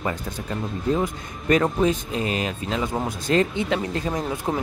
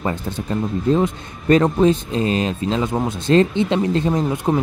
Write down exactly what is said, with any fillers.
para estar sacando videos, pero pues eh, al final los vamos a hacer. Y también déjenme en los comentarios